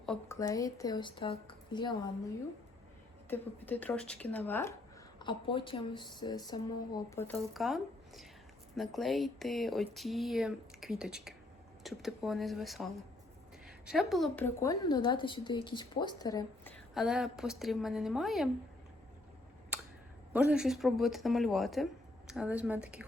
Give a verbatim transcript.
обклеїти ось так ліаною, типу піти трошечки наверх, а потім з самого потолка наклеїти оті квіточки, щоб типу вони звисали. Ще було б прикольно додати сюди якісь постери, але постерів в мене немає. Можна щось спробувати намалювати, але з мене таких